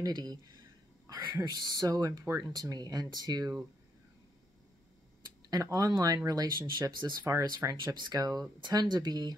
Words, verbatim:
community are so important to me, and to and online relationships as far as friendships go tend to be